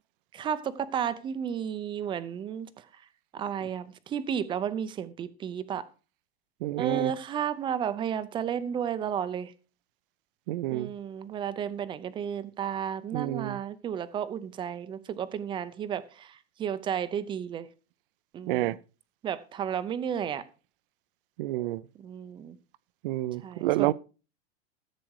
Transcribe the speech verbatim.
คาบตุ๊กตาที่มีเหมือนอะไรอะที่บีบแล้วมันมีเสียงปี๊บปี๊บอะอืเออมคาบมาแบบพยายามจะเล่นด้วยตลอดเลยอือืมมเวลาเดินไปไหนก็เดินตามอืน่ารักมอยู่แล้วก็อุ่นใจรู้สึกว่าเป็นงานที่แบบเยียวใจได้ดีเลยอืมอ่าแบบทำแล้วไม่เหนื่อยอ่ะอืมอืมอืมใช่ส่วนแล้วแล้ว